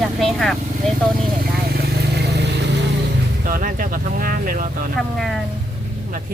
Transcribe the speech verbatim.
อยากให้หักในโตนี้ให้ได้ตอนนั้นเจ้าก็ทำงานเลยรอตอนนั้นทำงาน